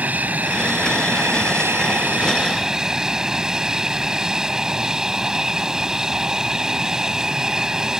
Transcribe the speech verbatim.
(no speech)